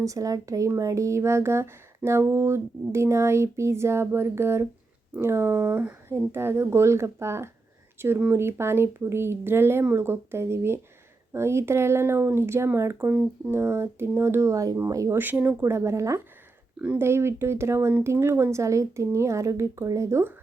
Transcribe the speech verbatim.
ಒಂದ್ಸಲ ಟ್ರೈ ಮಾಡಿ. ಇವಾಗ ನಾವು ದಿನ ಈ ಪಿಜ್ಜಾ, ಬರ್ಗರ್, ಎಂಥ ಅದು ಗೋಲ್ಗಪ್ಪ, ಚುರುಮುರಿ, ಪಾನಿಪುರಿ ಇದರಲ್ಲೇ ಮುಳುಗೋಗ್ತಾಯಿದ್ದೀವಿ. ಈ ಥರ ಎಲ್ಲ ನಾವು ನಿಜ ಮಾಡ್ಕೊಂಡು ತಿನ್ನೋದು ಯೋಚನೆನೂ ಕೂಡ ಬರಲ್ಲ. ದಯವಿಟ್ಟು ಈ ಥರ ಒಂದು ತಿಂಗ್ಳಿಗೆ ಒಂದು ಸಲ ತಿನ್ನಿ, ಆರೋಗ್ಯಕ್ಕೆ ಒಳ್ಳೆಯದು.